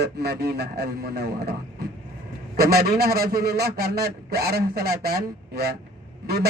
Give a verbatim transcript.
Madinah Al-Munawwarah. Ke Madinah Rasulullah karena ke arah selatan, ya, di